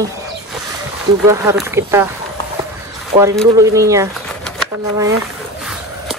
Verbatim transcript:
juga harus kita keluarin dulu ininya, apa namanya,